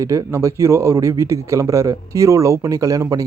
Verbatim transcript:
நம்ம ஹீரோ அவருடைய வீட்டுக்கு கிளம்புறாரு. ஹீரோ லவ் பண்ணி கல்யாணம் பண்ணி